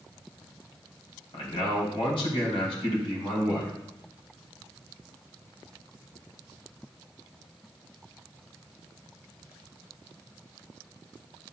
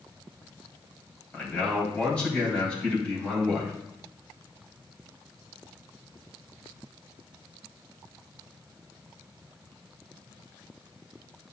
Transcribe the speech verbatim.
I now once again ask you to be my wife.